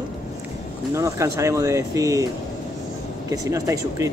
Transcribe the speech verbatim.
No nos cansaremos de decir que si no estáis suscritos,